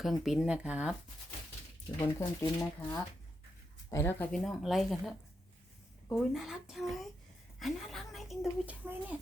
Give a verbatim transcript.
เครื่องปิ้นนะครับอยู่บนเครื่องปิ้นนะครับไปแล้วค่ะพี่น้องไล่กันแล้วโอ้ยน่ารักจังเลยอันน่ารักนะอินโดจังเลยเนี่ย